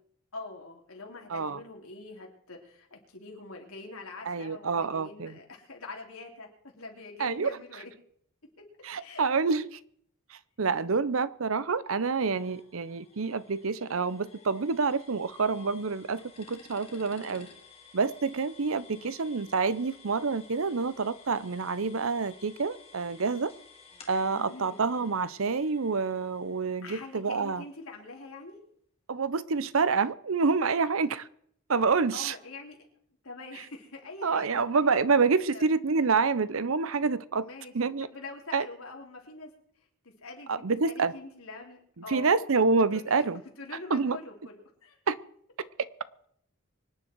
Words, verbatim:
آه، آه، اللي هُم هتعملي آه. لهم إيه، هتأكّليهم والّا جايين على أيوه، عشا والّا آه، آه، جايين فهمت. العلبياتا والّا ب جايين أيوه. تعملوا إيه؟ هاقول لِك، لأ دول بقى بصراحة أنا يعني يعني في application أهو بس التطبيق ده عرفته مؤخرًا برضه للأسف ما كنتش أعرفه زمان أوي، بس كان في application ساعدني في مرّة كده إن أنا طلبت من عليه بقى كيكة آآ جاهزة، آآ إمم. قطّعتها مع شاي و وجِبت حاجة كإنِّك بقى أنتِ اللي عاملاها يعني؟ هو بُصّي مش فارقة، المهم أي حاجة ما باقولش. آه، يعني تمام أي آه، حاجة، يعني ما ب ما باجيبش سيرة تمام. مين اللي عامل، المهم حاجة تتحط ماشي، يعني طب لو سألوا أ بقى هُم في ناس تسألِك آه، تسألِك بتسأل، أنتِ اللي عاملة في ناس آه، هُم تقولي بيسألوا، تقولي لهم هُم الكُلُو كُلُو.